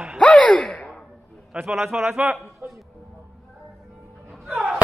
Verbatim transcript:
Nice ball, nice ball, nice ball.